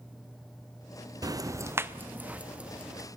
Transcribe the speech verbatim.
(no speech)